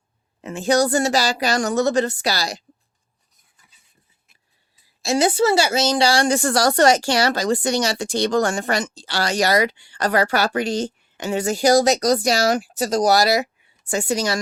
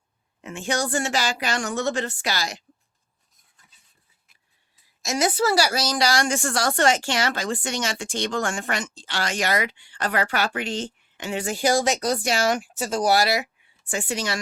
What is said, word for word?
And the hills in the background, a little bit of sky. And this one got rained on. This is also at camp. I was sitting at the table on the front uh, yard of our property. And there's a hill that goes down to the water. So I was sitting on